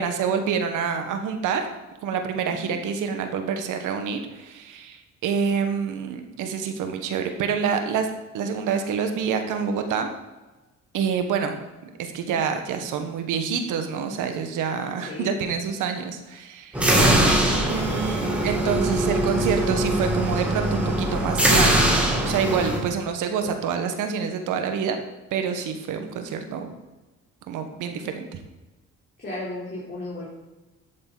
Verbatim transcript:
se volvieron a, a juntar, como la primera gira que hicieron al volverse a reunir. Eh, ese sí fue muy chévere, pero la, la, la segunda vez que los vi acá en Bogotá, eh, bueno, es que ya, ya son muy viejitos, ¿no? O sea, ellos ya, ya tienen sus años. Entonces el concierto sí fue como de pronto un poquito más claro. O sea, igual pues uno se goza todas las canciones de toda la vida, pero sí fue un concierto como bien diferente. Claro, uno igual